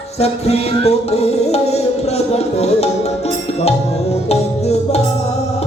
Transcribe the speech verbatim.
सखी तो दे प्रगट कहो एक बार।